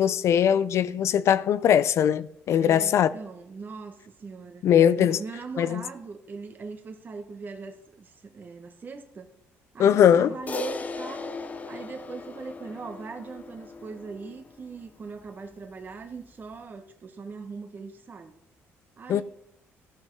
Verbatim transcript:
você é o dia que você tá com pressa, né? É É, engraçado. então, nossa senhora. Meu Deus. Meu Mas, assim, namorado, ele, a gente foi sair pra viajar é, na sexta. Aí eu aham, trabalhei e tal. Aí depois eu falei com ele, ó, vai adiantando as coisas aí que quando eu acabar de trabalhar, a gente só, tipo, só me arruma que a gente sai. Aí